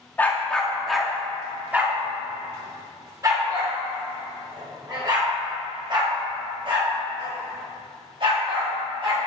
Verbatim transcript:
(no speech)